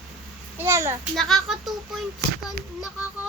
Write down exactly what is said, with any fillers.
Tingnan mo. Nakaka two points ka. Nakaka